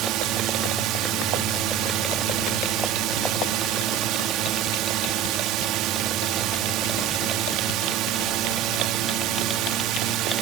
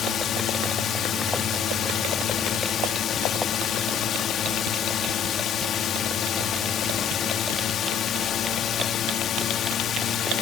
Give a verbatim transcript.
(no speech)